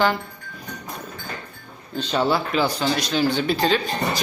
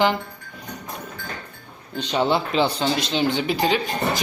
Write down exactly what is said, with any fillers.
İnşallah biraz sonra işlerimizi bitirip